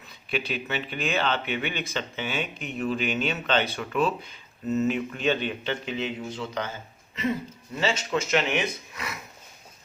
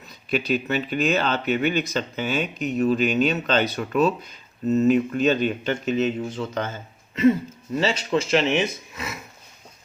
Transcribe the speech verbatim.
के ट्रीटमेंट के लिए आप ये भी लिख सकते हैं कि यूरेनियम का आइसोटोप न्यूक्लियर रिएक्टर के लिए यूज़ होता है। Next question is